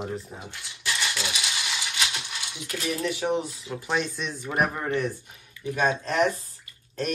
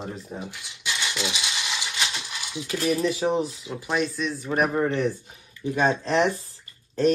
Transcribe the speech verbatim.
letters down. So, these could be initials or places, whatever it is. You got S.